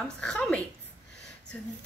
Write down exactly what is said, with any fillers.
gametes. So